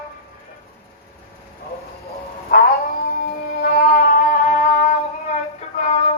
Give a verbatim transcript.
(no speech)